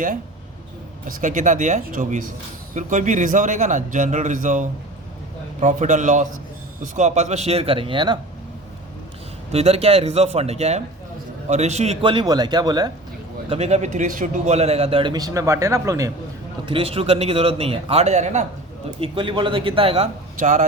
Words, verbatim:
है, इसका कितना दिया है चौबीस। फिर कोई भी रिजर्व रहेगा ना, general reserve, profit and loss, उसको आपस में शेयर करेंगे, है ना। तो इधर क्या है, रिजर्व फंड है, क्या है, और रेशियो इक्वली बोला है, क्या बोला है, कभी कभी थ्री इज टू टू बोला रहेगा, तो एडमिशन में बांटे ना आप लोग ने, तो थ्री इज टू करने की जरूरत नहीं है, आठ हज़ार है ना, तो इक्वली बोला तो कितना आएगा, चार